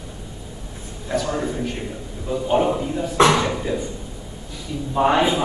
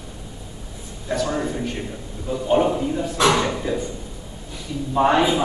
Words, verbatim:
That's not a differentiator, because all of these are subjective. In my